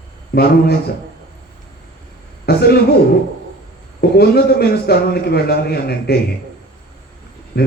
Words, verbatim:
బాగా ముగించాం. అసలు నువ్వు ఒక ఉన్నతమైన స్థానానికి వెళ్ళాలి అని అంటే